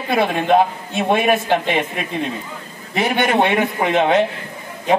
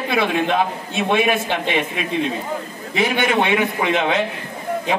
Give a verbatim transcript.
ಇರೋದ್ರಿಂದ ಈ ವೈರಸ್ ಅಂತ ಹೆಸರಿಟ್ಟಿದೀವಿ. ಬೇರೆ ಬೇರೆ ವೈರಸ್ಗಳಿದಾವೆ.